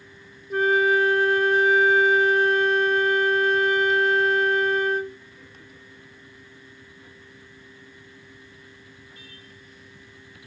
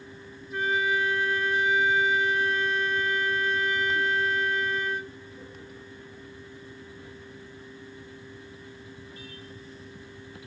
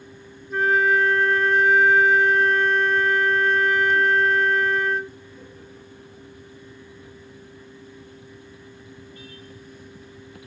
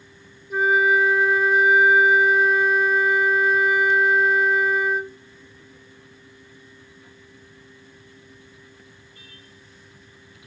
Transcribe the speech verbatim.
(no speech)